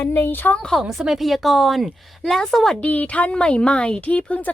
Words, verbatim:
ในช่องของสมัยพยากรณ์และสวัสดีท่านใหม่ๆที่เพิ่งจะ